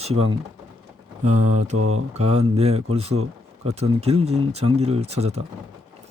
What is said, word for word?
시방 어, 또 가한 뇌 골수 같은 기름진 장기를 찾았다.